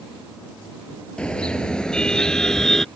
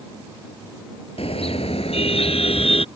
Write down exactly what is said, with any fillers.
(no speech)